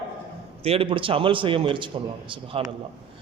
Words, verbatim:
தேடி பிடிச்சி அமல் செய்ய முயற்சி பண்ணுவாங்க. சுப்ஹானல்லாஹ்.